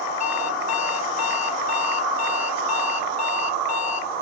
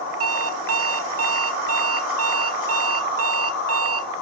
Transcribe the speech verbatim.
(no speech)